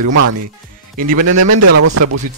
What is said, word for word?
umani, indipendentemente dalla vostra posizione